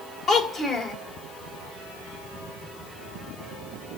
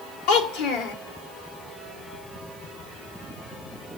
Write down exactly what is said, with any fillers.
Actor.